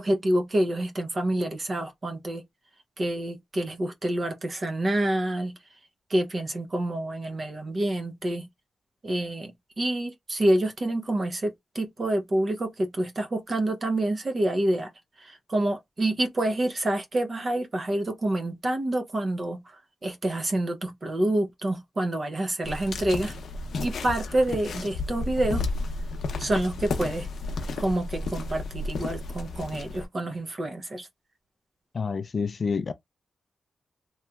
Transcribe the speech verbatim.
objetivo que ellos estén familiarizados, ponte que, que les guste lo artesanal, que piensen como en el medio ambiente. eh, y si ellos tienen como ese tipo de público que tú estás buscando también sería ideal. Como, y, y puedes ir, ¿sabes qué vas a ir? Vas a ir documentando cuando estés haciendo tus productos, cuando vayas a hacer las entregas. Y parte de, de estos videos son los que puedes como que compartir igual con, con ellos, con los influencers. Ay, sí, sí, ya.